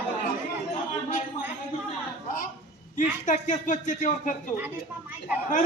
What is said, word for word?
तीस टक्के स्वच्छतेवर खर्च होतो.